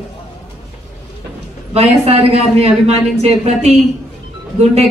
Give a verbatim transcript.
వైఎస్ఆర్ గారిని అభిమానించే ప్రతి గుండె